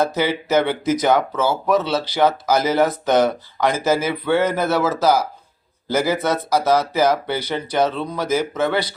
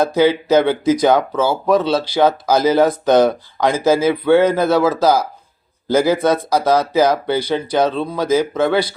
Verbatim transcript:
थेट त्या व्यक्तीच्या प्रॉपर लक्षात आलेलं असतं आणि त्याने वेळ न दवडता लगेचच आता त्या पेशंटच्या रूममध्ये प्रवेश